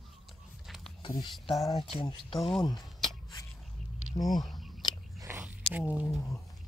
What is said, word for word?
kristal gemstone nih. Oh.